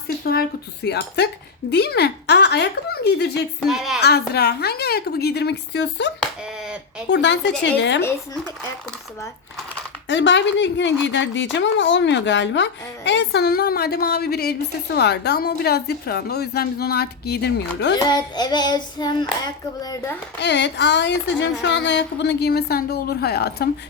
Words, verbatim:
aksesuar kutusu yaptık. Değil mi? Aa, ayakkabı mı giydireceksin evet. Azra? Hangi ayakkabı giydirmek istiyorsun? Ee, Buradan seçelim. Elsa'nın tek ayakkabısı var. Barbie'ninkine giydir diyeceğim ama olmuyor galiba. Evet. Elsa'nın normalde mavi bir elbisesi vardı ama o biraz yıprandı. O yüzden biz onu artık giydirmiyoruz. Evet, evet Elsa'nın ayakkabıları da. Evet, aa Elsa'cığım evet. Şu an ayakkabını giymesen de olur hayatım.